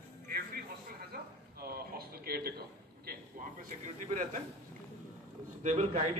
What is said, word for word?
Every hostel has a uh, hostel caretaker. Okay, वहाँ पे security भी रहता है. They will guide you.